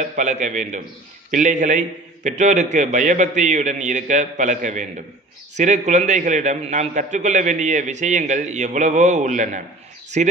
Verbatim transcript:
பழக்க வேண்டும். பிள்ளைகளை பெற்றோருக்கு பயபக்தியுடன் இருக்க பழக்க வேண்டும். சிறு குழந்தைகளிடம் நாம் கற்றுக்கொள்ள வேண்டிய விஷயங்கள் எவ்வளவோ உள்ளன. சிறு